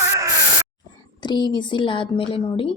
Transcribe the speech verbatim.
three whistle ಆದಮೇಲೆ ನೋಡಿ